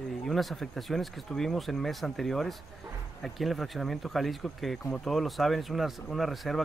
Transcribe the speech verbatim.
y unas afectaciones que estuvimos en meses anteriores aquí en el fraccionamiento Jalisco, que como todos lo saben es una, una reserva